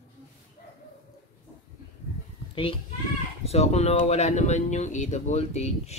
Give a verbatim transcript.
Okay. So, kung nawawala naman yung A, the voltage,